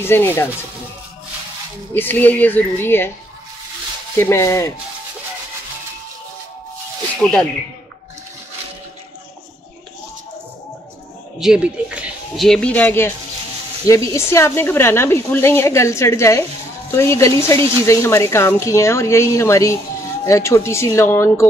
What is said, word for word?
चीज़ें नहीं डाल सकती, इसलिए ये ज़रूरी है कि मैं इसको डालूँ। ये भी देख लें, ये भी रह गया, ये भी। इससे आपने घबराना बिल्कुल नहीं है, गल सड़ जाए तो ये गली सड़ी चीज़ें ही हमारे काम की हैं और यही हमारी छोटी सी लॉन को